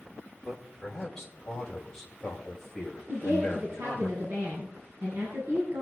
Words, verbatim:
But perhaps Otto's thought of fear and He gave it to the captain of the band, and after he had gone